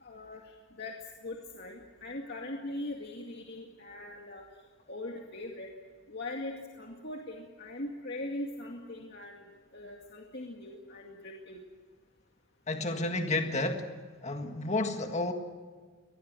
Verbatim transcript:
Uh, that's good sign. I'm currently rereading an uh, old favorite. While it's comforting, I am craving something and uh, something new and gripping. I totally get that. Um, what's the